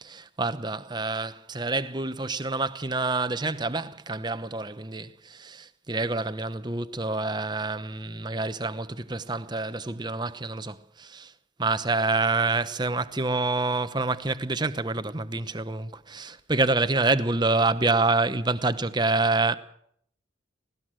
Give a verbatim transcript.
Guarda, eh, se la Red Bull fa uscire una macchina decente, vabbè, cambierà motore, quindi di regola cambieranno tutto, ehm, magari sarà molto più prestante da subito la macchina, non lo so. Ma se, se un attimo fa una macchina più decente, quello torna a vincere comunque. Poi credo che alla fine la Red Bull abbia il vantaggio che